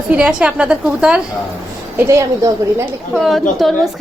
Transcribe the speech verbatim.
ফিরে আসে আপনাদের কবুতর, এটাই আমি দোয়া করি না। তরমুজ